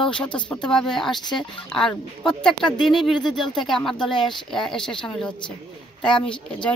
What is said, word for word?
স্বতঃস্ফূর্তভাবে আসছে আর প্রত্যেকটা দিনই বিরোধী দল থেকে আমার দলে এসে সামিল হচ্ছে, তাই আমি